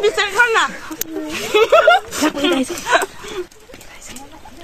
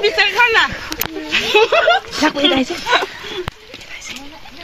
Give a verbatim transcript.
Bisa kan lah. Nak boleh dah.